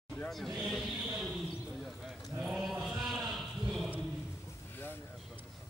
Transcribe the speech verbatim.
يعني